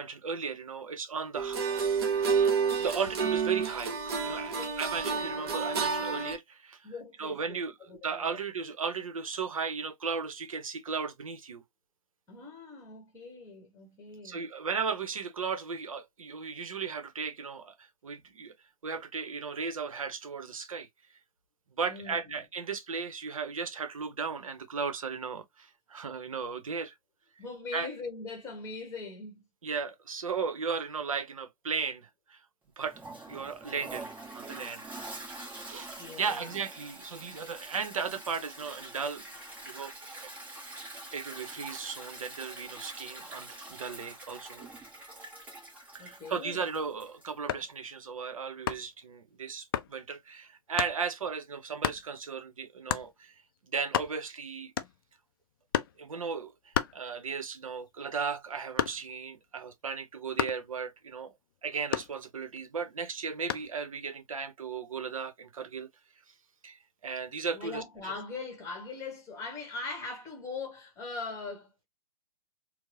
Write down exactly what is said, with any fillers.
mentioned earlier, you know, it's on the the altitude is very high. You know, I, I mentioned, if you remember, I mentioned earlier, you know, when you the altitude is altitude is so high, you know, clouds you can see clouds beneath you. Ah, okay, So okay. you- whenever we see the clouds, we, uh, you, we usually have to take, you know, we you- we have to take, you know, raise our heads towards the sky. But at, at- Hmm. in this place, you have you just have to look down, and the clouds are, you know, you know, there. And Amazing. That's amazing. yeah, so you're, you know, like, you know, plane, but you're landed on the land. Yeah, Yeah. exactly. So these other and the other part is, you know, in Dal. We hope it will be freeze soon. That there will be no skiing on the lake also. So these are, Okay. you know, a couple of destinations so I- I'll be visiting this winter. And as far as, you know, summer is concerned, the- you know, then obviously, you know, uh, there's, you know, Ladakh. I haven't seen. I was planning to go there, but, you know, again, responsibilities. But next year maybe I'll be getting time to go Ladakh and Kargil. And these are Oh two yeah, destinations. Kargil. Kargil is. So, I mean, I have to go. Uh,